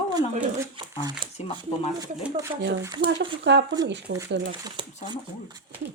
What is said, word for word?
Walang oh, ah, si Mac pumasok din. Pumasok ko kapon, nag-scooter lang ko. Sana all.